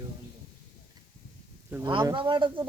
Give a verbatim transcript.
আমরা